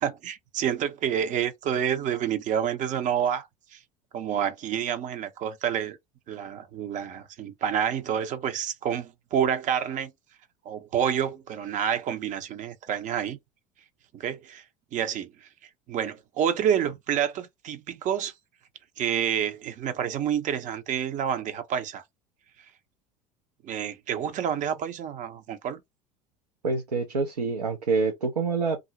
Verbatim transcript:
Siento que esto es, definitivamente eso no va, como aquí, digamos, en la costa, le- la, las empanadas y todo eso, pues con pura carne o pollo, pero nada de combinaciones extrañas ahí, ¿ok? Y así. Bueno, otro de los platos típicos que es- me parece muy interesante es la bandeja paisa. Eh, ¿te gusta la bandeja paisa, Juan Pablo? Pues de hecho sí, aunque tú cómo la